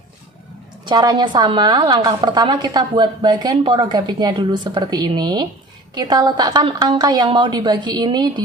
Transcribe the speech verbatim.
Caranya sama, langkah pertama kita buat bagian porogapitnya dulu seperti ini. Kita letakkan angka yang mau dibagi ini di